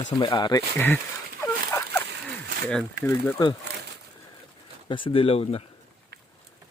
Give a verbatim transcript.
sa may-ari. Ayan, hinog na to. Kasi dilaw na.